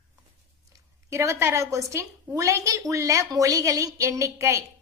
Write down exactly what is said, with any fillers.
இருபத்தாறாவது question உலகில் உள்ள மொழிகளின் எண்ணிக்கை